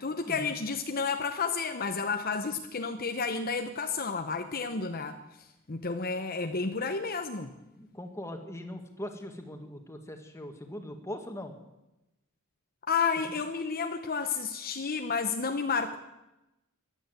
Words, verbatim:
Tudo que a gente diz que não é para fazer, mas ela faz isso porque não teve ainda a educação, ela vai tendo, né? Então é, é bem por aí mesmo. Concordo. E não, tu assistiu o segundo, tu assistiu o segundo do Poço ou não? Ai, eu me lembro que eu assisti, mas não me marcou.